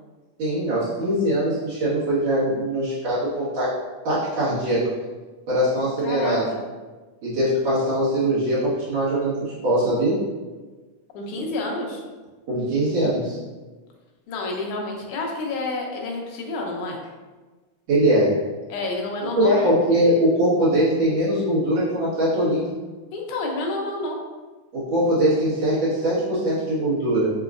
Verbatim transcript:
Sim, aos quinze anos, Cristiano foi diagnosticado com ta taquicardia, coração acelerado, Caraca, e teve que passar uma cirurgia para continuar jogando futebol, sabia? com quinze anos? Com quinze anos. Não, ele realmente. Eu acho que ele é, ele é reptiliano, não é? Ele é. É, ele não é Ele é normal. porque o corpo dele tem menos gordura que um atleta olímpico. Então, ele não é normal, não. O corpo dele tem cerca de sete por cento de gordura.